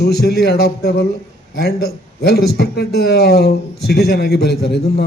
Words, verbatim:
Socially ಅಡಾಪ್ಟೇಬಲ್ and well respected citizen ಆಗಿ ಬೆಳೀತಾರೆ. ಇದನ್ನು